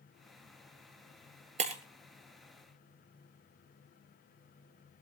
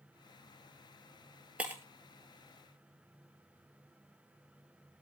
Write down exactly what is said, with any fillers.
(no speech)